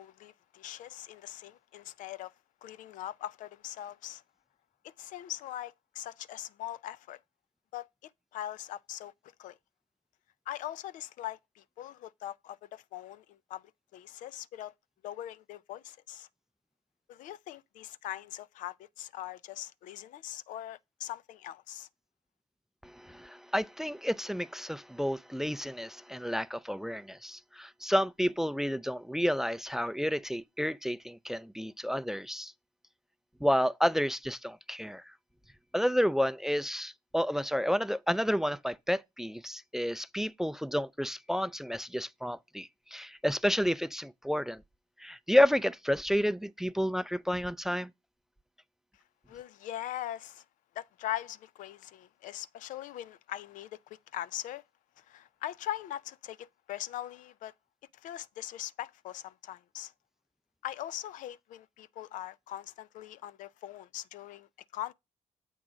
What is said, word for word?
leave dishes in the sink instead of cleaning up after themselves. It seems like such a small effort, but it piles up so quickly. I also dislike people who talk over the phone in public places without lowering their voices. Do you think these kinds of habits are just laziness or something else? I think it's a mix of both laziness and lack of awareness. Some people really don't realize how irritate, irritating can be to others, while others just don't care. Another one is oh, I'm sorry. Another another one of my pet peeves is people who don't respond to messages promptly, especially if it's important. Do you ever get frustrated with people not replying on time? Well, yes, that drives me crazy, especially when I need a quick answer. I try not to take it personally, but it feels disrespectful sometimes. I also hate when people are constantly on their phones during a conversation.